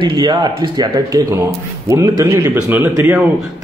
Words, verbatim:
இல்லையா அட்லீஸ்ட் யார்ட்ட கேட்கணும். ஒன்று தெரிஞ்சுக்கிட்டு பேசணும், இல்லை தெரியாம